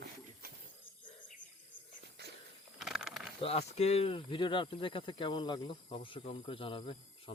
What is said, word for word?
তো আজকের ভিডিওটা আপনাদের কাছে কেমন লাগলো অবশ্যই কমেন্ট করে জানাবেন।